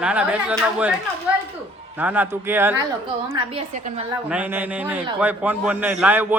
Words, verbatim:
ના ના બેચલર નો બોલ ના ના તું કે હાલ હાલો કહો હમણાં બે સેકન્ડ માં લાવો નહીં નહીં નહીં કોઈ ફોન બોન નહીં લાઈવ